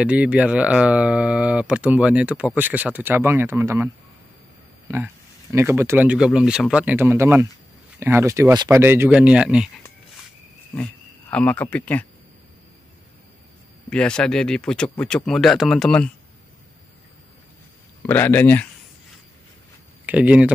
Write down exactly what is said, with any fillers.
Jadi biar uh, pertumbuhannya itu fokus ke satu cabang ya teman-teman. Nah ini kebetulan juga belum disemprot nih teman-teman. Yang harus diwaspadai juga nih ya nih. Nih hama kepiknya. Biasa dia di pucuk-pucuk muda teman-teman beradanya. Kayak gini teman-teman.